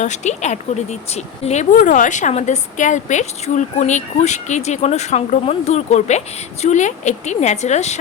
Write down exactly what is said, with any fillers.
রসটি add করে দিচ্ছি। লেবুর রস আমাদের স্ক্যাল্পের চুলকুনি, খুশকি যে কোনো সংক্রমণ দূর করবে, চুলে একটি ন্যাচারাল